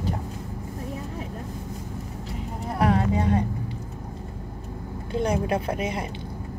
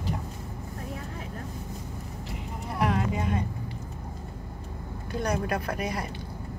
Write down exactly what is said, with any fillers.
Rehat lah. Ah, rehat. Itulah aku dapat rehat.